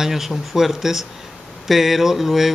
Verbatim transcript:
daños son fuertes, pero luego